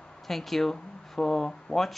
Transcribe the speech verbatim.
Thank you for watching.